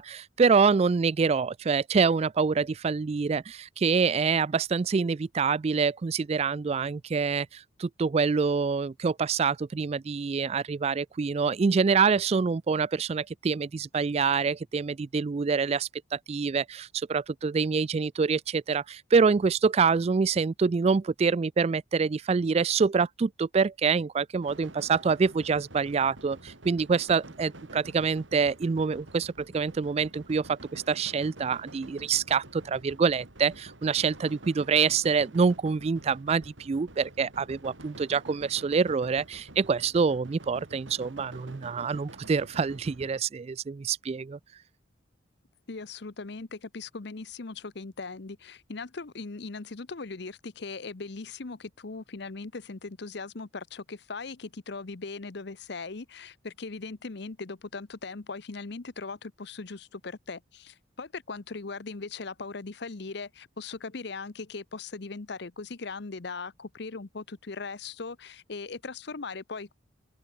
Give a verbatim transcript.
però non negherò, cioè c'è una paura di fallire che è abbastanza inevitabile considerando anche tutto quello che ho passato prima di arrivare qui, no. In generale sono un po' una persona che teme di sbagliare, che teme di deludere le aspettative, soprattutto dei miei genitori, eccetera. Però in questo caso mi sento di non potermi permettere di fallire, soprattutto perché in qualche modo in passato avevo già sbagliato. Quindi questa è praticamente il mome questo è praticamente il momento in cui ho fatto questa scelta di "riscatto" tra virgolette, una scelta di cui dovrei essere non convinta, ma di più, perché avevo appunto già commesso l'errore e questo mi porta insomma a non a non poter fallire, se se mi spiego. Sì, assolutamente, capisco benissimo ciò che intendi. In altro in innanzitutto voglio dirti che è bellissimo che tu finalmente senta entusiasmo per ciò che fai e che ti trovi bene dove sei, perché evidentemente dopo tanto tempo hai finalmente trovato il posto giusto per te. Poi per quanto riguarda invece la paura di fallire, posso capire anche che possa diventare così grande da coprire un po' tutto il resto e, e trasformare poi